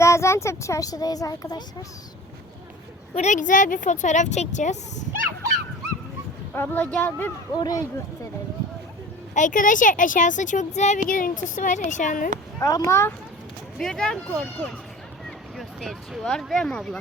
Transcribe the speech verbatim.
Gaziantep çarşıdayız arkadaşlar. Burada güzel bir fotoğraf çekeceğiz. Abla gel bir oraya gösterelim. Arkadaşlar aşağısı çok güzel bir görüntüsü var aşağının. Ama birden korkunç gösterisi var değil mi abla?